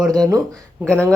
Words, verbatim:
వర్ధను ఘనంగా